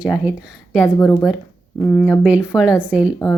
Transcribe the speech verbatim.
आहेत. त्याचबरोबर बेलफळ असेल,